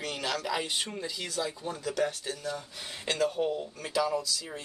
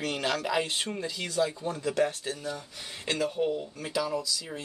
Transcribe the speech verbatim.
I mean, I, I assume that he's like one of the best in the in the whole McDonald's series.